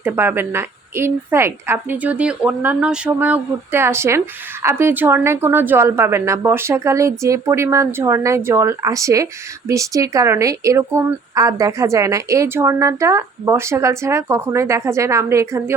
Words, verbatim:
দেখতে পারবেন না। ইনফ্যাক্ট আপনি যদি অন্যান্য সময়ও ঘুরতে আসেন আপনি ঝর্ণায় কোনো জল পাবেন না। বর্ষাকালে যে পরিমাণ ঝর্ণায় জল আসে বৃষ্টির কারণে এরকম আর দেখা যায় না। এই ঝর্ণাটা বর্ষাকাল ছাড়া কখনোই দেখা যায় না। আমরা এখান দিয়ে